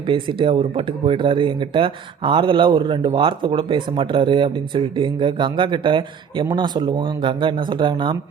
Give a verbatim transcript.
பேசிட்டு அவர் பாட்டுக்கு போயிடுறாரு. என்கிட்ட ஆறுதலாக ஒரு ரெண்டு வார்த்தை கூட பேச மாட்டுறாரு அப்படின்னு சொல்லிட்டு இங்கே கங்கா கிட்ட யமுனா சொல்லுவோம். கங்கா என்ன சொல்கிறாங்கன்னா,